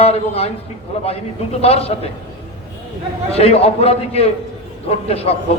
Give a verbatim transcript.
এবং আইন শৃঙ্খলা বাহিনী দ্রুততার সাথে সেই অপরাধীকে ধরতে সক্ষম।